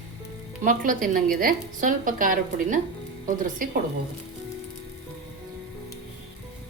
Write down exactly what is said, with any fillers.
ಮಕ್ಕಳು ತಿನ್ನಂಗಿದೆ ಸ್ವಲ್ಪ ಖಾರ ಪುಡಿನ ಉದುರಿಸಿ ಕೊಡ್ಬೋದು.